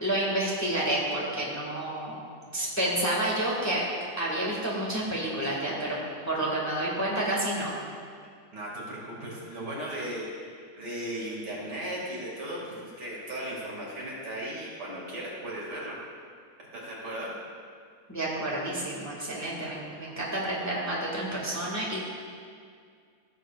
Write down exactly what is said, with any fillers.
Lo investigaré porque no s pensaba yo que había visto muchas películas ya, pero por lo que me doy cuenta casi no. No te preocupes. Lo bueno de de Internet y de todo, pues, es que toda la información está ahí y cuando quieras puedes verlo. ¿Estás de acuerdo? De acuerdísimo, excelente. Me me encanta aprender más de otras personas y